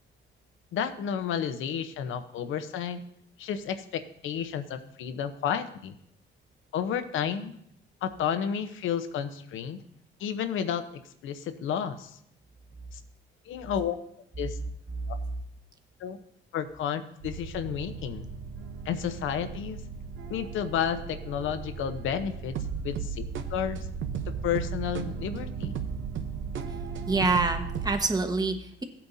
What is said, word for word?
That normalization of oversight shifts expectations of freedom quietly. Over time, autonomy feels constrained even without explicit laws. Being aware of this for conscious decision making, and societies need to balance technological benefits with safeguards to personal liberty. Yeah, absolutely.